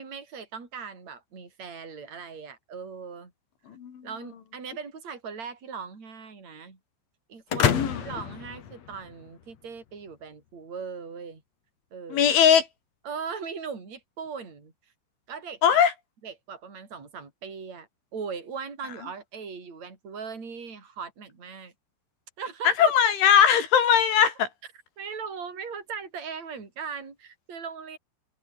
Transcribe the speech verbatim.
ไม่เคยต้องการแบบมีแฟน หรืออะไรอะ เออ อืแล้วอันเนี้ยเป็นม ผู้ชายคนแรกที่ร้องไห้นะ อีก คนที่ ร้องไห้คือตอนที่เจ้ไปอยู่ Vancouver เว้ย เออ มีอีก เออ มีหนุ่มญี่ปุ่น ก็เด็ก โอ๊ย! เด็กกว่าประมาณ สองสาม ปีอะ โอ๊ย อ้วนตอนอยู่ออ ไอ้อยู่ Vancouver นี่ฮอตหนักมาก อ้าว ทำไมอะ ทำไมอะ? ไม่รู้ ไม่เข้าใจตัวเองเหมือนกัน คือโรงเรียน